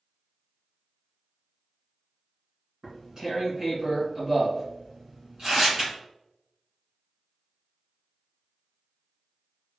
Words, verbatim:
Tearing paper above.